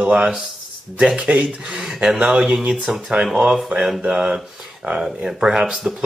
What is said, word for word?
the last decade, and now you need some time off, and uh, uh, and perhaps the